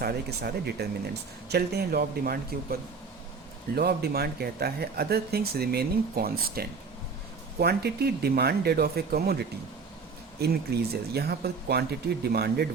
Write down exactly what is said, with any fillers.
सारे के सारे डिटर्मिनेंट्स। चलते हैं लॉ ऑफ डिमांड के ऊपर। लॉ ऑफ डिमांड कहता है other things remaining constant, quantity demanded of A commodity increases. यहाँ पर क्वांटिटी डिमांडेड